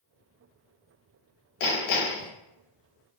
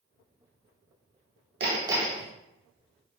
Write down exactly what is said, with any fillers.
(no speech)